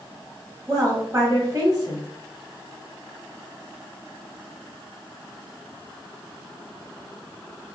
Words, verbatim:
Well, by their faces.